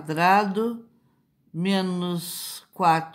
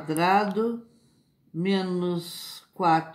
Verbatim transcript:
quadrado menos quatro